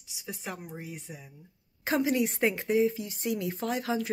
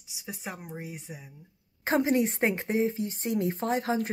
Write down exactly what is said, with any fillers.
for some reason. Companies think that if you see me five hundred